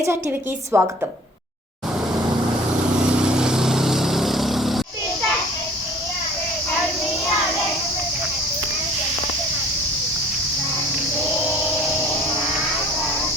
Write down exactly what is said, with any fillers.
టీవీకి స్వాగతం.